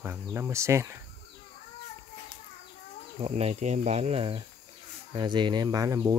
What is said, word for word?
khoảng năm mươi xăng. Ngọn này thì em bán là, là dề này em bán là bốn